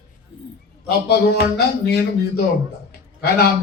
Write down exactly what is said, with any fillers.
తప్పకుండా నేను మీతో ఉంటాను. కానీ